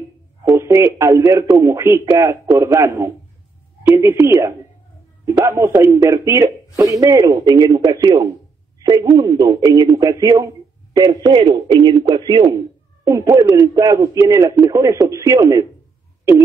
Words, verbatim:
José Alberto Mujica Cordano, quien decía: vamos a invertir primero en educación, segundo en educación, tercero en educación. Un pueblo educado tiene las mejores opciones